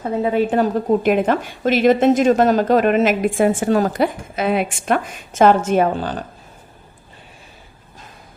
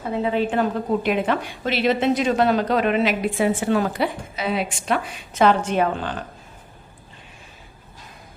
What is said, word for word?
അതിൻ്റെ റേറ്റ് നമുക്ക് കൂട്ടിയെടുക്കാം. ഒരു ഇരുപത്തഞ്ച് രൂപ നമുക്ക് ഓരോരോ നെക്ക് ഡിസൈൻസിന് നമുക്ക് എക്സ്ട്രാ ചാർജ് ചെയ്യാവുന്നതാണ്.